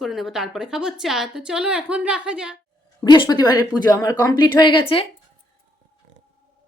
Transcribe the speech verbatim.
করে নেবো, তারপরে খাবো চা। তো চলো এখন রাখা যাক। বৃহস্পতিবারের পুজো আমার কমপ্লিট হয়ে গেছে।